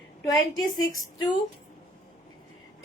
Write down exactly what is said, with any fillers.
twenty-six to